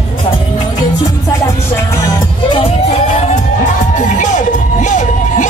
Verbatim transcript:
Cause you know the truth I don't shine. Come tell them.